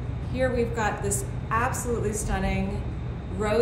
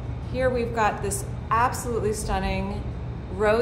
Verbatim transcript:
Here we've got this absolutely stunning rose